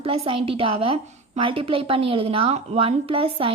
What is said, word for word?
plus sine தீட்டாவை multiply பண்ணி எழுதுனா ஒன் ப்ளஸ் சைன்